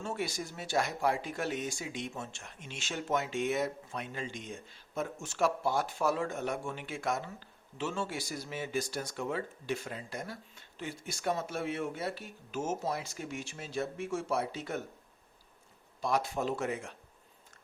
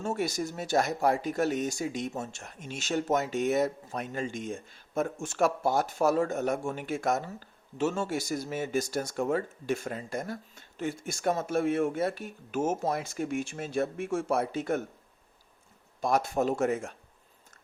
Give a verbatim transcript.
दोनों केसेस में चाहे पार्टिकल ए से डी पहुंचा, इनिशियल पॉइंट ए है, फाइनल डी है, पर उसका पाथ फॉलोड अलग होने के कारण दोनों केसेस में डिस्टेंस कवर्ड डिफरेंट है ना। तो इसका मतलब ये हो गया कि दो पॉइंट्स के बीच में जब भी कोई पार्टिकल पाथ फॉलो करेगा